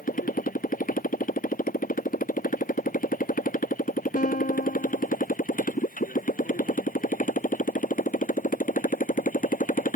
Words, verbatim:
(no speech)